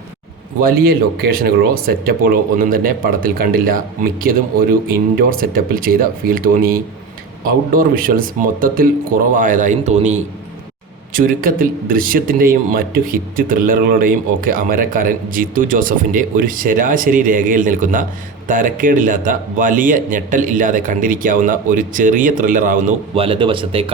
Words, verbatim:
വലിയ ലൊക്കേഷനുകളോ സെറ്റപ്പുകളോ ഒന്നും തന്നെ പടത്തിൽ കണ്ടില്ല. മിക്കതും ഒരു ഇൻഡോർ സെറ്റപ്പിൽ ചെയ്ത ഫീൽ തോന്നി. ഔട്ട്ഡോർ വിഷ്വൽസ് മൊത്തത്തിൽ കുറവായതായും തോന്നി. ചുരുക്കത്തിൽ ദൃശ്യത്തിൻ്റെയും മറ്റു ഹിറ്റ് ത്രില്ലറുകളുടെയും ഒക്കെ അമരക്കാരൻ ജിത്തു ജോസഫിൻ്റെ ഒരു ശരാശരി രേഖയിൽ നിൽക്കുന്ന തരക്കേടില്ലാത്ത വലിയ ഞെട്ടൽ ഇല്ലാതെ കണ്ടിരിക്കാവുന്ന ഒരു ചെറിയ ത്രില്ലറാവുന്നു വലതുവശത്തെ